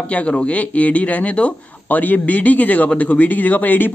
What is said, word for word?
क्या करोगे, एडी रहने दो और ये बीडी की जगह पर देखो, बीडी की जगह पर एडी